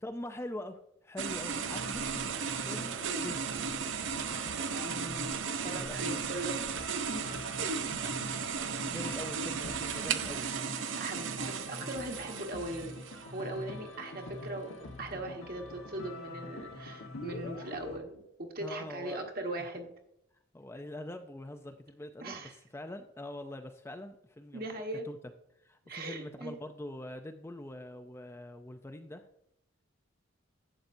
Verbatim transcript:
طب ما حلو قوي، حلو قوي اكتر واحد بحبه الاولاني. هو الاولاني احلى فكره واحلى واحد كده بتتصدم من ال... منه في الاول وبتضحك اه عليه هو اكتر واحد. هو قليل الادب وبيهزر كتير بقلة ادب، بس فعلا اه والله بس فعلا فيلم دي جامد حقيقة. كتوته. وفي فيلم اتعمل برضو ديدبول و... و... والفرين ده